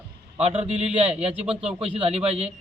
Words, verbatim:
Order दिलेली आहे याची पण चौकशी झाली पाहिजे।